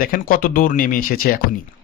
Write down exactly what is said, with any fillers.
দেখেন কত দৌড় নেমে এসেছে এখনই।